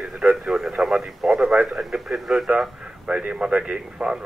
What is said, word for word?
Die Situation, jetzt haben wir die Borde weiß angepinselt da, weil die immer dagegen fahren,